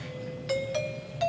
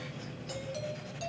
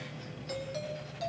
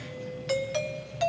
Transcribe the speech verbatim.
(no speech)